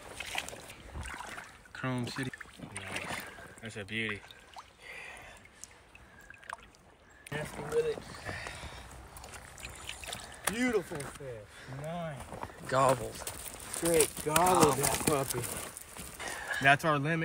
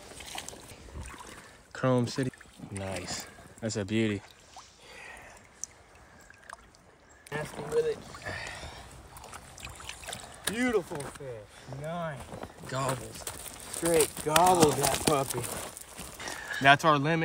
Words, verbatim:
Chrome City. Nice. That's a beauty. Nasty with it. Beautiful fish. Nice. Gobbled. Straight gobbled that puppy. That's our limit.